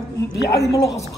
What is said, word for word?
بيعادي ما لو قصق